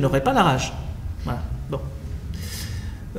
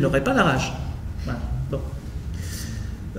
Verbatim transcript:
il n'aurait pas la rage. Voilà. Bon.